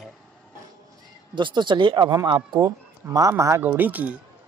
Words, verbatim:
दोस्तों चलिए अब हम आपको माँ महागौरी की